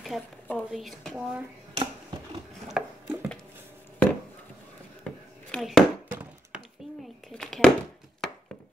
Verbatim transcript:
kept all these for. I, I think I could keep